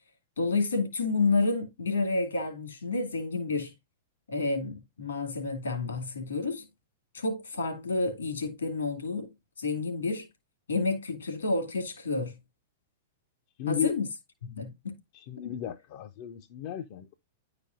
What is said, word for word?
Dolayısıyla bütün bunların bir araya geldiğini düşündüğünde zengin bir e, malzemeden bahsediyoruz. Çok farklı yiyeceklerin olduğu zengin bir yemek kültürü de ortaya çıkıyor. Hazır Şimdi mısın şimdi? şimdi bir dakika hazır mısın derken